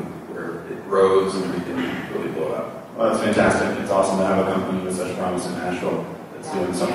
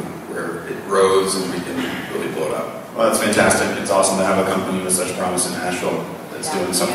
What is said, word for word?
where it grows and we can really blow it up. Well, that's fantastic. It's awesome to have a company with such promise in Nashville that's doing something